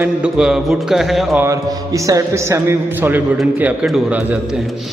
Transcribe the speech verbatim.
Would का है और इस साइड पे सेमी सॉलिड वुडन के आपके डोर आ जाते हैं।